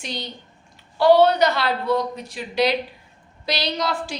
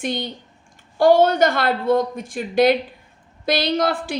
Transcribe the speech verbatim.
See all the hard work which you did paying off to